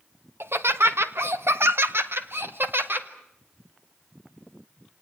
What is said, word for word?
(no speech)